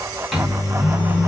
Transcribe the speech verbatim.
(no speech)